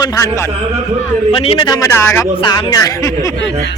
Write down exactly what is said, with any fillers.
ต้นพันก่อนวันนี้ไม่ธรรมดาครับสามงาน